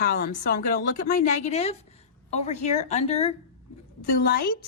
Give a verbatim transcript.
column. So I'm going to look at my negative over here under the light.